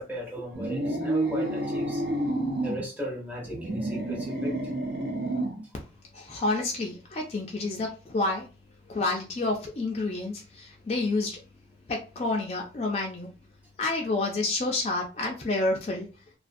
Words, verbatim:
cafe at home, but it never quite achieves the restaurant magic. Any secrets you picked? Honestly, I think it is the qui- quality of ingredients. They used Petronia Romano, and it was just so sharp and flavorful.